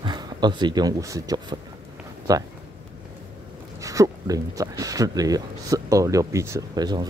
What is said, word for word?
二十一点五十九分，在树林在市里有四二六彼此回送。